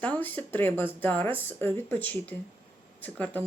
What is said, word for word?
сталося, треба зараз відпочити. Це карта